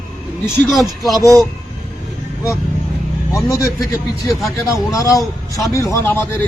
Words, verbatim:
নিশিগঞ্জ ক্লাবও অন্যদের থেকে পিছিয়ে থাকে না, ওনারাও সামিল হন আমাদের